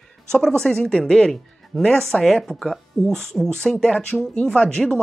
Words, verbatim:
Só para vocês entenderem, nessa época os, os Sem Terra tinham invadido uma